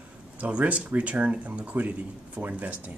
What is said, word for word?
The risk, return, and liquidity for investing.